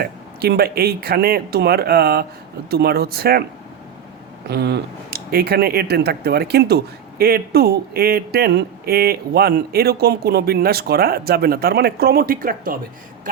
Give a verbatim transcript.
কিংবা এইখানে তোমার তোমার হচ্ছে এইখানে এ টেন থাকতে পারে, কিন্তু এ টু এ টেন এ ওয়ান এরকম কোনো বিন্যাস করা যাবে না। তার মানে ক্রম ঠিক রাখতে হবে।